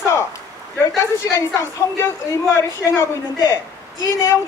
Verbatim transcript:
열다섯 시간 이상 성격 의무화를 시행하고 있는데 이 내용